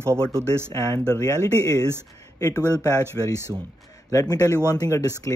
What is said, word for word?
forward to this, and the reality is it will patch very soon. Let me tell you one thing, a disclaimer.